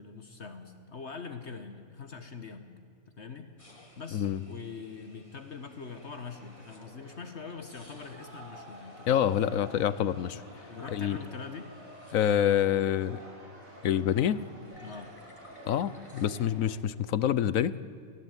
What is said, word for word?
نص ساعه مثلا او اقل من كده، يعني خمسة وعشرين دقيقه انت فاهمني. بس امم وبيتبل باكله يعتبر مشوي، انت فاهم قصدي، مش مشوي قوي بس يعتبر الاسم المشوي. اه لا يعت- يعتبر مشوي. جربت تعمله ال... بالطريقه دي؟ آه... البانيه. اه. اه بس مش مش مش مفضله بالنسبه لي.